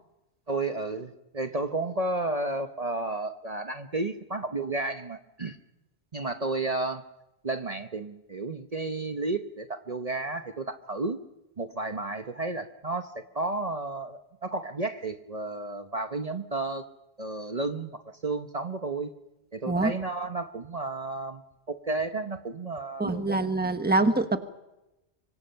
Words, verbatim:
tôi ừ thì tôi cũng không có ờ, là đăng ký cái khóa học yoga, nhưng mà nhưng mà tôi ờ, lên mạng tìm hiểu những cái clip để tập yoga á, thì tôi tập thử một vài bài, tôi thấy là nó sẽ có ờ, nó có cảm giác thiệt ờ, vào cái nhóm cơ ờ, lưng hoặc là xương sống của tôi, thì tôi Ủa, thấy nó nó cũng ờ, ok đó, nó cũng ờ, ủa là cũng là là ông tự tập